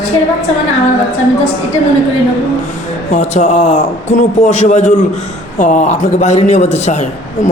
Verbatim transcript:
ছেলে বাচ্চা মানে আমার বাচ্চা, আমি জাস্ট এটা মনে করি না। আচ্ছা, কোনো প্রবাসী ভাইজুল আপনাকে বাইরে নিয়ে যেতে চায়?